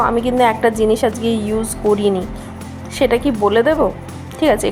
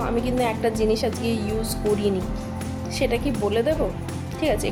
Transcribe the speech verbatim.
আমি কিন্তু একটা জিনিস আজকে ইউজ করিনি, সেটা কি বলে দেব? ঠিক আছে,